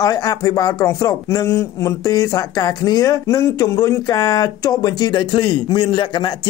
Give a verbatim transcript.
ឲ្យអភិបាលក្រុងស្រុកនិងមន្ទីរសហការគ្នានិងជំរុញការចុះបញ្ជីដីធ្លីមានលក្ខណៈជា